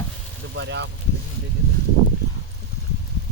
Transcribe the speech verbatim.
दुपारी आपण